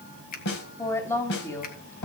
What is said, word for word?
or at Longfield.